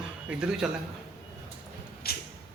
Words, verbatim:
ਇੱਧਰ ਵੀ ਚੱਲਾਂਗੇ।